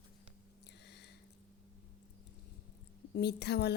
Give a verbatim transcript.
মিথ্যা বলা